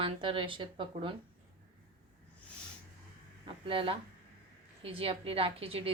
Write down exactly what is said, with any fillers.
समांतर रेषेत पकडून आपल्याला ही जी आपली राखीची